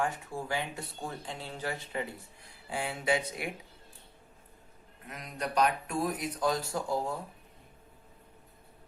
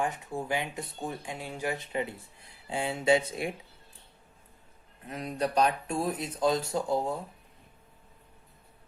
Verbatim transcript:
who went to school and enjoyed studies. And that's it. And the part two is also over.